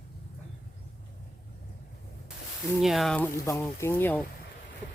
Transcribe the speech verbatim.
Nya man bangking yaw.